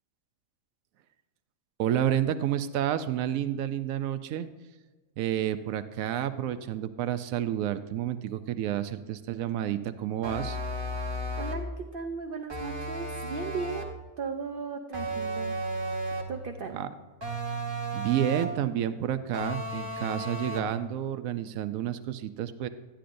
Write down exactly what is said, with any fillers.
Hola Brenda, ¿cómo estás? Una linda, linda noche. Eh, por acá, aprovechando para saludarte un momentico, quería hacerte esta llamadita. ¿Cómo vas? Hola, ¿qué tal? Muy buenas noches. Bien, bien, todo tranquilo. ¿Tú qué tal? Ah, bien, también por acá, en casa, llegando, organizando unas cositas, pues.